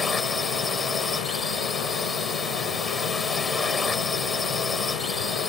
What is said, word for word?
(no speech)